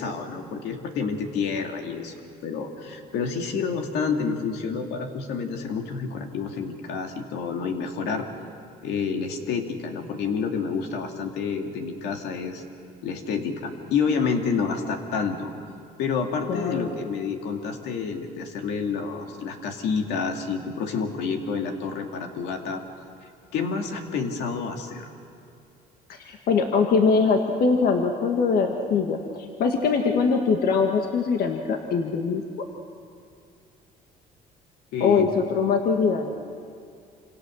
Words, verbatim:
¿no? Porque es prácticamente tierra y eso, ¿no? Pero, pero sí sirve bastante, me funcionó para justamente hacer muchos decorativos en mi casa y todo, ¿no? Y mejorar eh, la estética, ¿no? Porque a mí lo que me gusta bastante de mi casa es la estética. Y obviamente no gastar tanto. Pero aparte de lo que me di- contaste de hacerle los- las casitas y tu próximo proyecto de la torre para tu gata, ¿qué más has pensado hacer? Bueno, aunque me dejaste pensando con lo de arcilla. Básicamente, cuando tú trabajas con cerámica, ¿es lo mismo o es Eh, otro material?